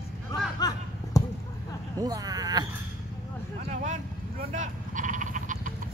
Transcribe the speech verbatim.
Wah. Mana Wan? Belum ada.